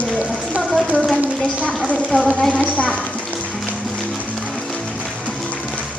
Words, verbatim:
初の東京番組でした。おめでとうございました。